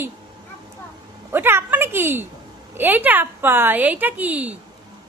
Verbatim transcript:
ওটা আপ্পা নাকি? এইটা আপ্পা, এইটা কি?